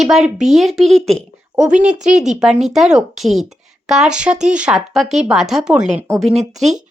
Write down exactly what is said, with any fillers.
এবার বিয়ের পিড়িতে অভিনেত্রী দীপান্বিতা রক্ষিত। কার সাথে সাত পাকে বাঁধা পড়লেন অভিনেত্রী?